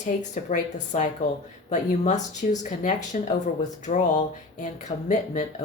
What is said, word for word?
takes to break the cycle, but you must choose connection over withdrawal and commitment